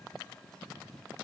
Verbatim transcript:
(no speech)